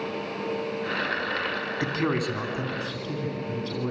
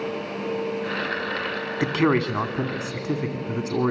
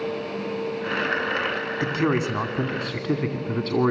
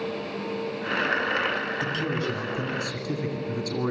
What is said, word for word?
The carries an authentic certificate of its origin.